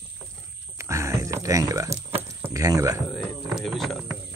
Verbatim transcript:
এই যে ট্যাংরা ঘ্যাংরা।